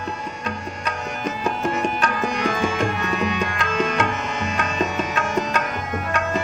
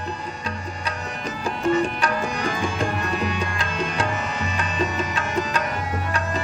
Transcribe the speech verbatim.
(no speech)